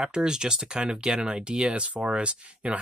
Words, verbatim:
chapters just to kind of get an idea as far as, you know,